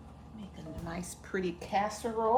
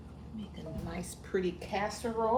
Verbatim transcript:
Make a nice pretty casserole.